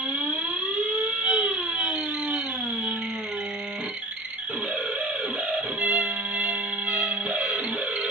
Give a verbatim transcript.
(no speech)